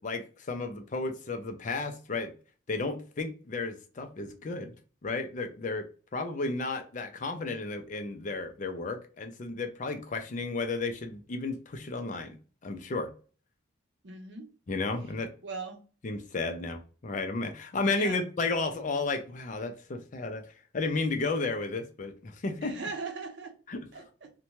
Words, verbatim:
like some of the poets of the past, right? They don't think their stuff is good, right? They're they're probably not that confident in the, in their their work, and so they're probably questioning whether they should even push it online. I'm sure. Mm-hmm. You know, and that well seems sad now. All right, I'm I'm ending it like all all like, wow, that's so sad. I, I didn't mean to go there with this, but